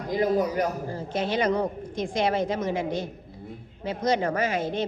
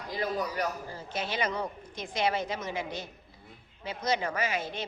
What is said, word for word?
เฮ็ดละงกเนาะแกงเฮ็ดละงกที่แซ่ไว้แต่มื้อนั้นดิแม่เพื่อนเอามาให้ดิ